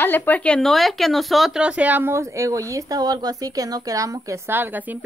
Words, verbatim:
Pues que no es que nosotros seamos egoístas o algo así, que no queramos que salga, simplemente